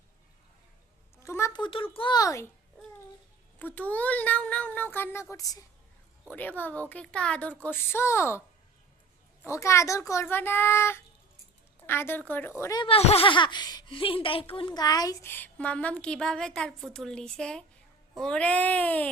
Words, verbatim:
তোমার পুতুল কই? পুতুল নাও নাও নাও, কান্না করছে। ওরে বাবা, ওকে একটা আদর করছো? ওকে আদর করবা না? আদর কর। ওরে বাবা, দেখুন গাইস মাম্মাম কিভাবে তার পুতুল নিছে। ওরে